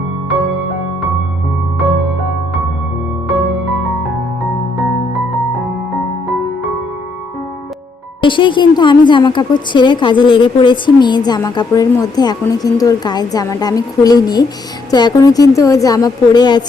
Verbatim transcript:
এসেই কিন্তু আমি জামা কাপড় ছেড়ে কাজে লেগে পড়েছি। মেয়ে জামা কাপড়ের মধ্যে এখনও কিন্তু ওর গায়ের জামাটা আমি খুলিনি, তো এখনও কিন্তু ও জামা পরে আছে।